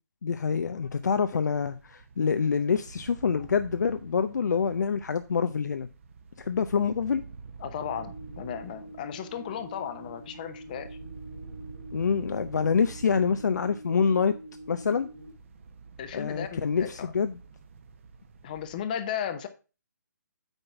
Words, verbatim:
دي حقيقة. انت تعرف انا اللي نفسي اشوفه انه بجد بر- برضو اللي هو نعمل حاجات مارفل هنا. بتحب افلام مارفل؟ اه طبعا، انا انا انا شفتهم كلهم طبعا، انا ما فيش حاجه ما شفتهاش. امم انا نفسي يعني مثلا عارف مون نايت مثلا. الفيلم آه ده كان م- نفسي آه، بجد. هو بس مون نايت ده مسلسل